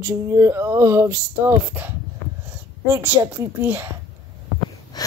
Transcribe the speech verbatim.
Junior, oh, I'm stuffed. Thanks, Chef P P.